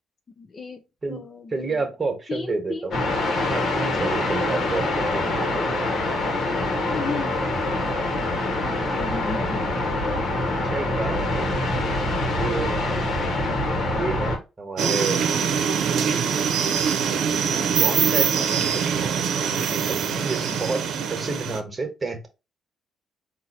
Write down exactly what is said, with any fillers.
एक चल चलिए आपको ऑप्शन दे थीम देता थीम हूँ। चलिए तो मैं आपको ऑप्शन दे देता हूँ। हम्म। अच्छा एक बात बताइए, जो ये है हमारे कौन सा ऐसा कंपनी है, ये बहुत प्रसिद्ध नाम से तैंत